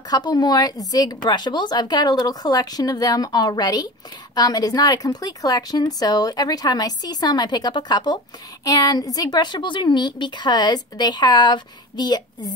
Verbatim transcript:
A couple more Zig brushables. I've got a little collection of them already. Um, it is not a complete collection, so every time I see some, I pick up a couple. And Zig brushables are neat because they have the